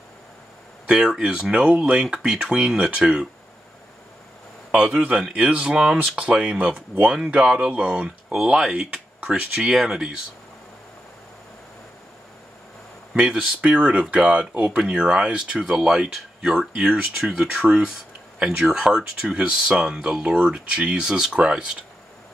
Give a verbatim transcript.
There is no link between the two, other than Islam's claim of one God alone, like Christianity's. May the Spirit of God open your eyes to the light, your ears to the truth, and your heart to His Son, the Lord Jesus Christ.